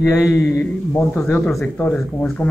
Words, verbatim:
Y hay montos de otros sectores, como es comercio.